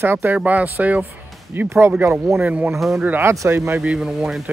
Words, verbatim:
out there by itself, you probably got a one in one hundred. I'd say maybe even a one in two.